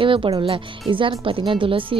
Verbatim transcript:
தேவைப்படும்ல. இசானுக்கு பார்த்தீங்கன்னா துளசி